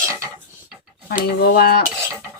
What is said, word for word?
आणि ओवा